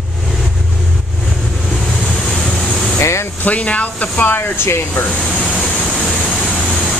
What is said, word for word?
And clean out the fire chamber.